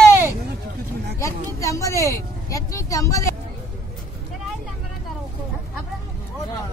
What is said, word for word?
எட்நூத்தி ஐம்பது எட்நூத்தி ஐம்பது